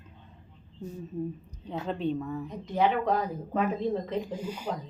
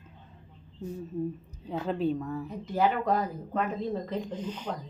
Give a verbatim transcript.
ఎర్ర బియ్యమా ఎర్ర కాదు కొండ బియ్యం కలిపి ఉప్పు